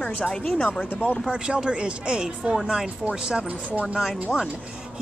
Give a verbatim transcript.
I D number at the Baldwin Park Shelter is A four nine four seven four nine one.